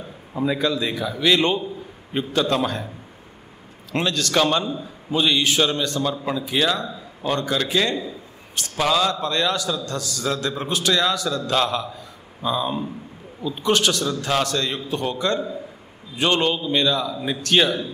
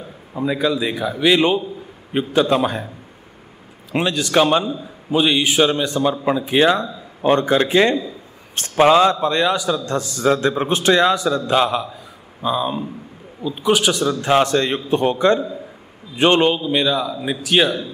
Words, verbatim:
हमने कल देखा है, वे लोग युक्ततम है। हमने जिसका मन मुझे ईश्वर में समर्पण किया और करके परा परया श्रद्धा श्रद्धे प्रकृष्टया श्रद्धा उत्कृष्ट श्रद्धा से युक्त होकर जो लोग मेरा नित्य